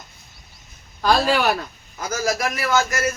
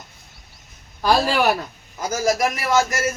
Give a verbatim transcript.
હાલ દેવાના. આ તો લગન ની વાત કરી